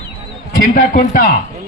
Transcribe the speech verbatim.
Chintakunta